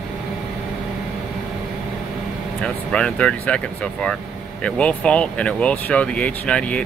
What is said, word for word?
Now it's running thirty seconds so far. It will fault and it will show the H ninety-eight